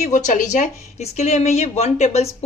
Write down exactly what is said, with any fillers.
वो चली जाए, इसके लिए मैं ये वन टेबल स्पून